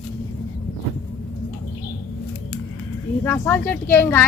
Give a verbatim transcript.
ఈ రసాల చెట్టుకి ఏం కాయ